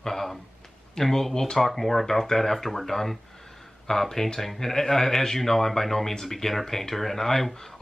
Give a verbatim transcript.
Um, and we'll, we'll talk more about that after we're done uh, painting. And uh, as you know, I'm by no means a beginner painter, and I